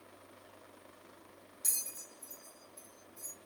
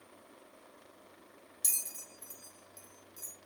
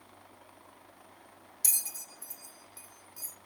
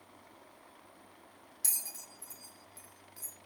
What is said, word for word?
(no speech)